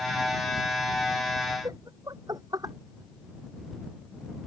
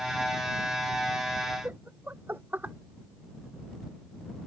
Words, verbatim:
(no speech)